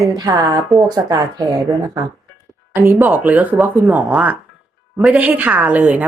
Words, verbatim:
เป็นทาพวกสกาแคร์ด้วยนะคะอันนี้บอกเลยก็คือว่าคุณหมออ่ะไม่ได้ให้ทาเลยนะ